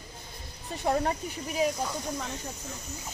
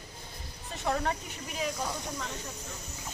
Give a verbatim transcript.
শরণার্থী শিবিরে কতজন মানুষ আছে?